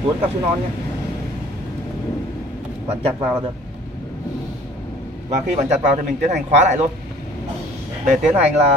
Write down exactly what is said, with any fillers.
cuốn capsunon nhé, vặn chặt vào là được. Và khi vặn chặt vào thì mình tiến hành khóa lại luôn để tiến hành là